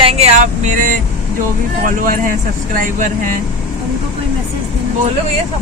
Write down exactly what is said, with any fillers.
चाहेंगे आप मेरे जो भी फॉलोअर हैं, सब्सक्राइबर हैं, उनको कोई मैसेज देना बोलो भैया।